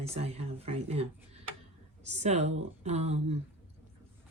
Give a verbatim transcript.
as I have right now. So um